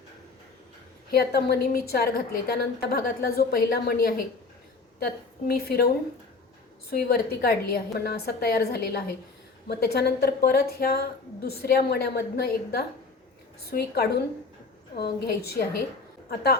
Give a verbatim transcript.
हे आता मणी मी चार घातले. त्यानंतर भागातला जो पहिला मणी आहे त्यात मी फिरवून सुईवरती काढली आहे. मणा असा तयार झालेला आहे. मग त्याच्यानंतर परत ह्या दुसऱ्या मण्यामधनं एकदा सुई काढून घ्यायची आहे. आता